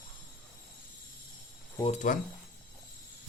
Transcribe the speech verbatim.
fourth one